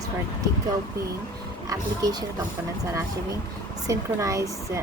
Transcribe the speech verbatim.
for vertical pin application components are achieving synchronized